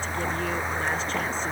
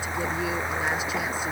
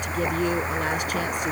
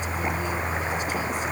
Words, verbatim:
to give you a last chance to